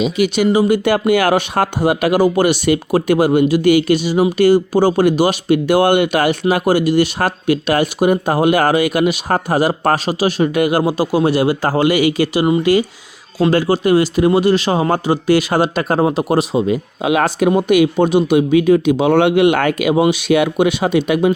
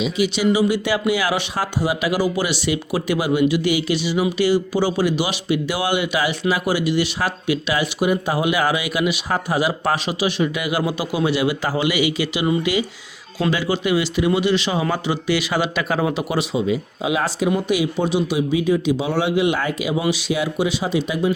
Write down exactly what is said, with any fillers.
Kitchen রুমটিতে আপনি আরও সাত হাজার টাকার উপরে সেভ করতে পারবেন। যদি এই কিচেন রুমটি পুরোপুরি দশ ফিট দেওয়ালে টাইলস না করে যদি সাত ফিট টাইলস করেন তাহলে আরও এখানে সাত হাজার পাঁচশো চৌষট্টি টাকার মতো কমে যাবে। তাহলে এই কিচেন রুমটি কমপ্লিট করতে মিস্ত্রি মজুরি সহ মাত্র তেইশ হাজার টাকার মতো খরচ হবে। তাহলে আজকের মতো এই পর্যন্ত। ভিডিওটি ভালো লাগলে লাইক এবং শেয়ার করে সাথে থাকবেন।